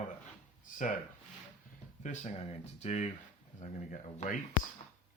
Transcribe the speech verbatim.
So, first thing I'm going to do is I'm going to get a weight.